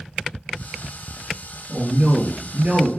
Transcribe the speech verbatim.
Oh no, no.